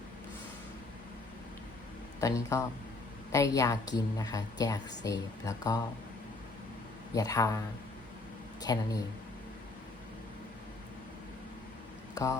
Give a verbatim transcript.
ตอนนี้ก็ได้ยากินนะคะแก้อักเสบแล้วก็ยาทาแค่นั้นเองก็